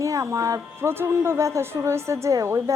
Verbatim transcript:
আমার প্রচন্ড ব্যথা শুরু হয়েছে যে ওই